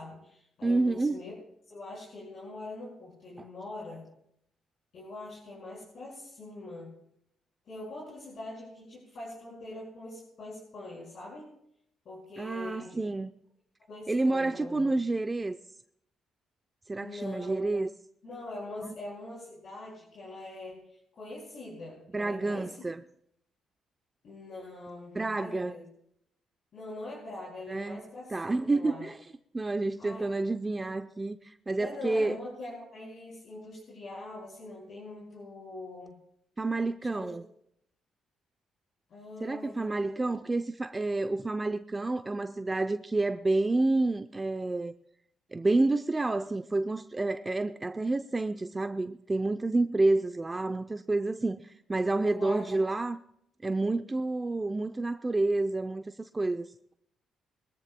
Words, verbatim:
Aí eu penso, Uhum. meu, eu acho que ele não mora no Porto, ele mora, eu acho que é mais para cima. Tem alguma outra cidade que tipo faz fronteira com, Es- com a Espanha, sabe? Ah, Porque sim. na Ele mora Espanha, tipo no Gerês. Será que chama Gerês? não, não, é uma, é uma cidade que ela é conhecida, ela é Bragança. conhecida. Não, não Braga, é. Não, não é Braga, ela é né? mais para Tá. cima, eu acho. Não, a gente tentando Ai, adivinhar aqui. Mas é é não, é porque uma que é mais industrial, assim, não tem muito. Tipo, Famalicão. Será que é ah, Famalicão? Porque esse, fa- é, o Famalicão é uma cidade que é bem, é, é bem industrial, assim, foi constru- é, é é até recente, sabe? Tem muitas empresas lá, muitas coisas assim, mas ao eu redor de acho. lá é muito, muito natureza, muito essas coisas.